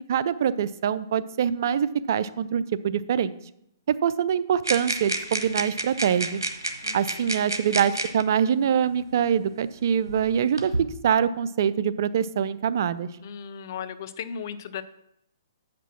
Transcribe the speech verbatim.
Cada proteção pode ser mais eficaz contra um tipo diferente, reforçando a importância de combinar estratégias. Assim, a atividade fica mais dinâmica, educativa e ajuda a fixar o conceito de proteção em camadas. Hum, olha, eu gostei muito